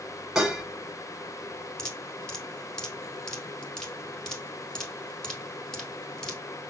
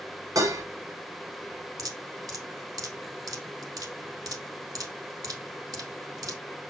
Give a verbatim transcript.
(no speech)